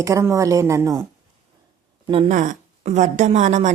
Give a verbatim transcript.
శేఖరమ్మ వలె నన్ను నున్న వర్ధమానమని